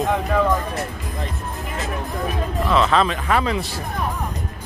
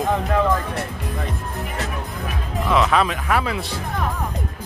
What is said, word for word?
Oh, no I D. Oh, Hammond, Hammond's...